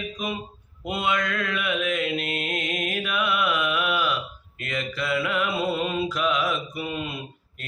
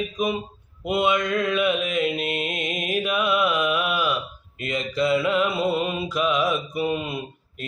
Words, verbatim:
வள்ளலே நீதா எக்கணமும் காக்கும்